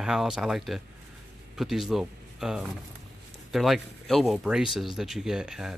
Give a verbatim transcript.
house, I like to put these little, um, they're like elbow braces that you get at